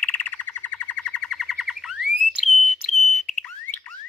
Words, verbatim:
(no speech)